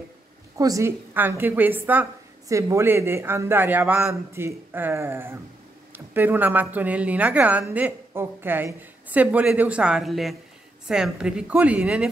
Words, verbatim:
Così anche questa, se volete andare avanti eh, per una mattonellina grande, ok. Se volete usarle sempre piccoline, ne